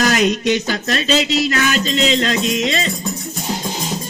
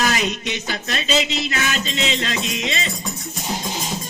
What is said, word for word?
आई के सकरडेडी नाचने लगी।